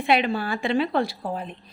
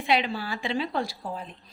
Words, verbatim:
Side మాత్రమే కొలుచుకోవాలి.